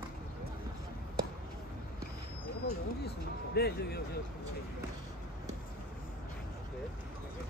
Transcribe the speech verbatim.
네, 저기 여기.